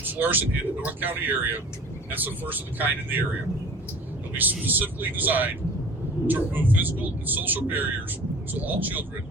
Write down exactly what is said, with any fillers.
fluorescent in the North County area. That's the first of the kind in the area. It'll be specifically designed to remove physical and social barriers so all children